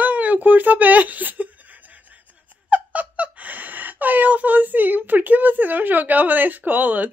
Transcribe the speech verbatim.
eu curto a Bess. Aí ela falou assim, por que você não jogava na escola?